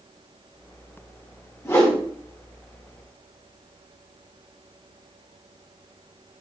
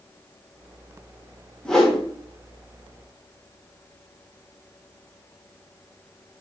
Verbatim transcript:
(no speech)